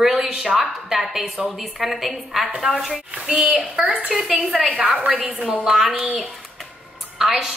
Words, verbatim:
really shocked that they sold these kind of things at the Dollar Tree. The first two things that I got were these Milani eyeshadow